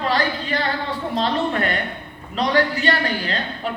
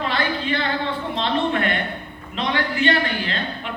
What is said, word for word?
पढ़ाई किया है ना, उसको मालूम है, नॉलेज लिया नहीं है और